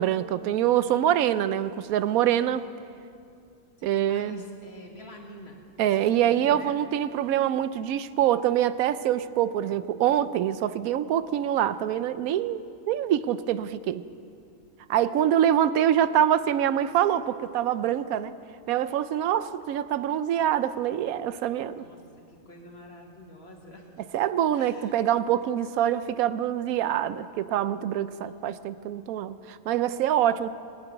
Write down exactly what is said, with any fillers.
branca. Eu tenho, eu sou morena, né? Eu me considero morena. É, é, e aí eu não tenho problema muito de expor. Também até se eu expor, por exemplo, ontem eu só fiquei um pouquinho lá. Também nem, nem vi quanto tempo eu fiquei. Aí quando eu levantei eu já tava assim, minha mãe falou, porque eu tava branca, né? Minha mãe falou assim, nossa, tu já tá bronzeada. Eu falei, é, essa mesmo. Que coisa maravilhosa. Esse é bom, né? Que tu pegar um pouquinho de sol já fica bronzeada. Porque eu tava muito branca, sabe? Faz tempo que eu não tomava. Mas vai ser ótimo.